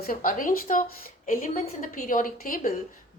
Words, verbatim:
So arrange the elements in the periodic table